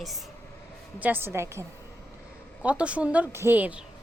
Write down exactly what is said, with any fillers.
just দেখেন কত সুন্দর ঘের,